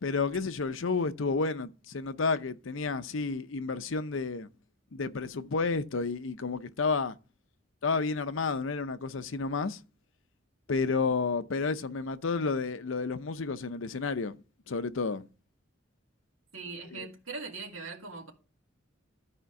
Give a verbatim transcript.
Pero qué sé yo, el show estuvo bueno. Se notaba que tenía así inversión de, de presupuesto y, y como que estaba, estaba bien armado, no era una cosa así nomás. Pero, pero eso, me mató lo de, lo de los músicos en el escenario, sobre todo. Sí, es que creo que tiene que ver como